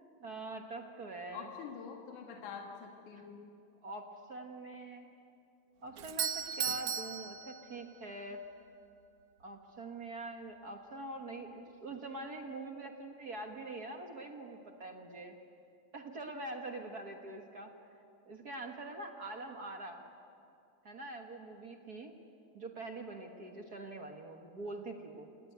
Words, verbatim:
हाँ टफ तो है। ऑप्शन दो तो मैं बता सकती हूँ। ऑप्शन में ऑप्शन में ऐसा क्या दूं? अच्छा ठीक है। ऑप्शन में यार, ऑप्शन और नहीं, उस, उस जमाने की मूवी में एक्चुअली मुझे याद भी नहीं है ना, बस वही मूवी पता है मुझे। चलो मैं आंसर ही बता देती हूँ इसका। इसका आंसर है ना आलम आरा। है ना, वो मूवी थी जो पहली बनी थी, जो चलने वाली मूवी बोलती थी वो।